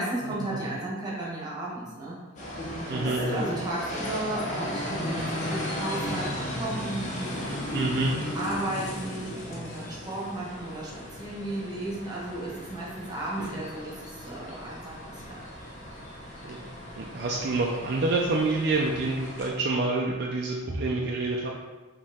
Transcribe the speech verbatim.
Meistens kommt halt die Einsamkeit bei mir abends, ne? Das Mhm. also tagsüber, äh, ich bin jetzt zum Beispiel zu Hause halt kochen Mhm. und arbeiten und dann Sport machen oder spazieren gehen, lesen. Also, es ist meistens abends eher so, dass es, äh, einsam ist, ja. Hast du noch andere Familie, mit denen du vielleicht schon mal über diese Probleme geredet habt?